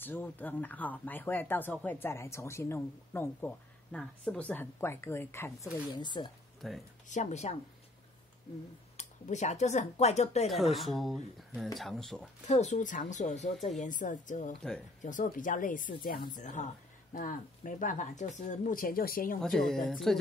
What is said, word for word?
植物灯啦哈，买回来到时候会再来重新弄弄过。那是不是很怪？各位看这个颜色，对，像不像？嗯，我不晓得，就是很怪就对了。特殊嗯场所，特殊场所的时候，这颜色就对，有时候比较类似这样子哈。那没办法，就是目前就先用旧的植物。